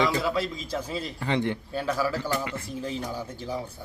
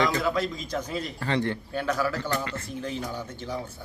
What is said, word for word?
ਮੇਰਾ ਭਾਈ ਬਗੀਚਾ ਸਿੰਘ ਜੀ। ਹਾਂਜੀ, ਪਿੰਡ ਖਰੜ ਕਲਾਂ, ਤਹਿਸੀਲ ਈਨਾਲਾ ਤੇ ਜ਼ਿਲ੍ਹਾ ਅੰਮ੍ਰਿਤਸਰ।